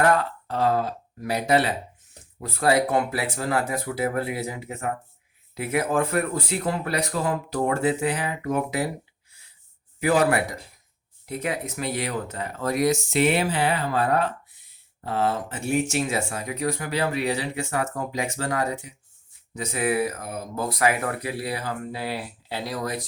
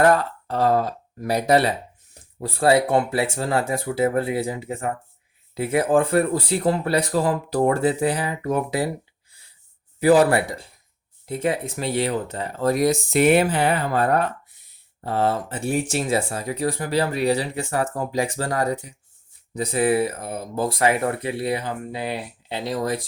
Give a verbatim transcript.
हमारा मेटल है उसका एक कॉम्प्लेक्स बनाते हैं सूटेबल रिएजेंट के साथ, ठीक है, और फिर उसी कॉम्प्लेक्स को हम तोड़ देते हैं टू ऑब्टेन प्योर मेटल, ठीक है। इसमें ये होता है और ये सेम है हमारा लीचिंग जैसा, क्योंकि उसमें भी हम रिएजेंट के साथ कॉम्प्लेक्स बना रहे थे। जैसे बॉक्साइट और के लिए हमने एन ए ओ एच